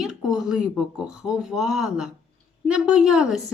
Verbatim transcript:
нірку глибоко ховала, не боялася